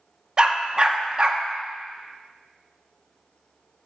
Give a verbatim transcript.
(no speech)